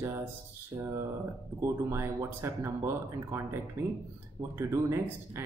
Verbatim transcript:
just uh, go to my WhatsApp number and contact me. What to do next, and